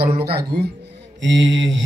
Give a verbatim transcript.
Kalau lo kagu, i